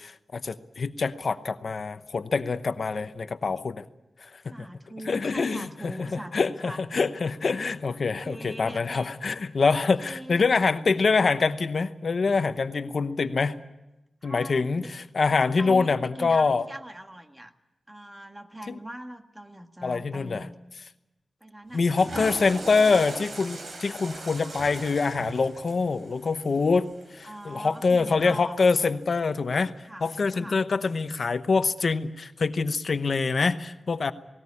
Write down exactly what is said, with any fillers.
อาจจะฮิตแจ็คพอตกลับมาขนแต่เงินกลับมาเลยในกระเป๋าคุณอะ สาธุค่ะสาธุสาธุค่ะโอเคโอเคโอเคตามนั้นครับแล้วโอเคในเรื่องอาหารติดเรื่องอาหารการกินไหมในเรื่องอาหารการกินคุณติดไหมชอบ หมายถึงอาหารไปที่นู่นเนี่ยมันก็ไปกินอะไรที่อร่อยอร่อยอ่ะอ่าเราแพลที่นว่าเราเราอยากจะอะไรที่ไปนู่นน่ะ ไปร้านอามีฮอกเกอร์หารเซ็นเตอร์ที่คุณที่คุณควรจะไปคืออาหารโลคอลโลคอลฟู้ดอ๋อฮอกโอเคเกอร์เขาเรียกฮอกเกอร์เซ็นเตอร์ถูกไหมค่ะฮอกเกอร์เซ็นค่ะเตอร์ก็จะมีขายพวกสตริงเคยกินสตริงเลย์ไหมพวก